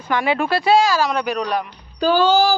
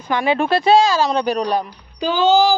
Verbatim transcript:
সামনে ঢুকেছে আর আমরা বেরোলাম তো